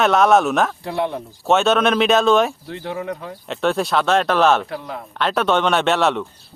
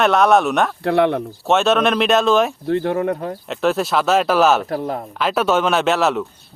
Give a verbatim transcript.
লাল আলু না? এটা লাল আলু। কয় ধরনের মিঠা আলু হয়? দুই ধরনের হয়, একটা হচ্ছে সাদা, একটা লাল। এটা লাল। আর এটা দয় বানায় বেল আলু।